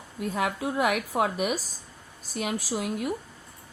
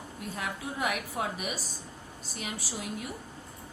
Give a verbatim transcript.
we have to write for this. See, I am showing you.